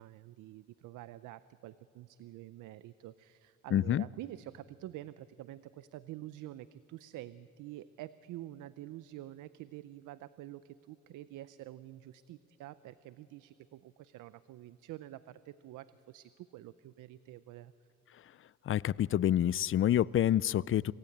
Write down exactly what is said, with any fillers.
di di provare a darti qualche consiglio in merito. Allora, Mh-mh. quindi se ho capito bene, praticamente questa delusione che tu senti è più una delusione che deriva da quello che tu credi essere un'ingiustizia, perché mi dici che comunque c'era una convinzione da parte tua che fossi tu quello più meritevole. Hai capito benissimo. Io penso che tu